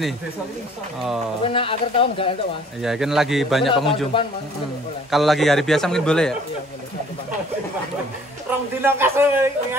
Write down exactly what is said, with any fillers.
Nih. Oh. Karena akhir tahun enggak ada, Mas. Iya, kan lagi banyak pengunjung. Depan, Mas, hmm. Kalau lagi hari biasa mungkin boleh ya? Iya, boleh. Rong dino kasih.